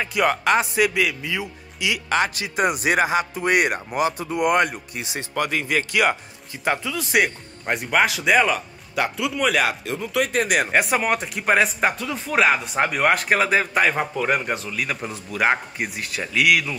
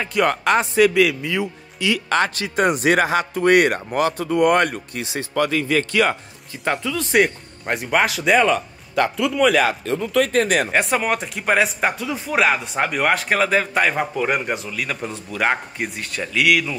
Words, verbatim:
Aqui, ó, A C B mil e a Titanzeira Ratoeira, moto do óleo, que vocês podem ver aqui, ó, que tá tudo seco, mas embaixo dela, ó, tá tudo molhado. Eu não tô entendendo. Essa moto aqui parece que tá tudo furado, sabe? Eu acho que ela deve estar evaporando gasolina pelos buracos que existe ali. Não